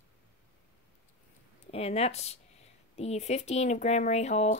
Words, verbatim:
And that's the fifteen of Graham Rahal